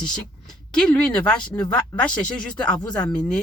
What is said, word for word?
psychique qui, lui, ne va, ne va, va chercher juste à vous amener